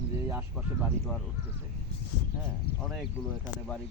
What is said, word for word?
যে আশপাশে বাড়িঘর উঠতেছে, হ্যাঁ অনেকগুলো এখানে বাড়ি